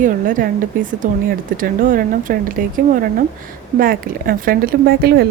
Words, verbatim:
ഉള്ള രണ്ട് പീസ് തുണി എടുത്തിട്ടുണ്ട്. ഒരെണ്ണം ഫ്രണ്ടിലേക്കും ഒരെണ്ണം ബാക്കിൽ. ഫ്രണ്ടിലും ബാക്കിലും